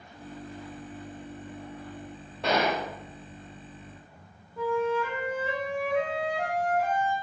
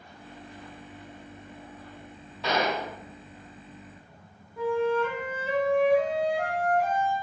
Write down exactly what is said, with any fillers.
(no speech)